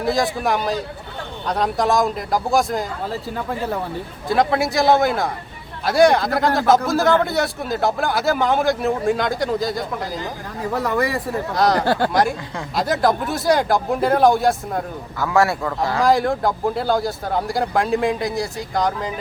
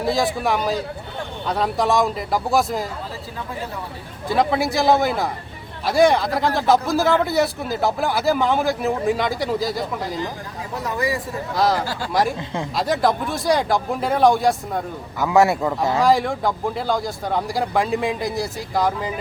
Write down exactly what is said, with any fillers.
అన్ని చేసుకుందా అమ్మాయి అతను అంతలా ఉంటే డబ్బు కోసమే చిన్నప్పటి నుంచి వెళ్ళవండి చిన్నప్పటి నుంచి వెళ్ళవైనా అదే అతనికి అంత డబ్బు ఉంది కాబట్టి చేసుకుంది డబ్బులు అదే మామూలుగా నువ్వు నిన్ను అడిగితే నువ్వు చేసుకుంటావు నిన్ను మరి అదే డబ్బు చూసే డబ్బు ఉంటేనే లవ్ చేస్తున్నారు అమ్మాయిలు డబ్బు ఉంటే లవ్ చేస్తారు అందుకని బండి మెయింటైన్ చేసి కార్ మెయింటైన్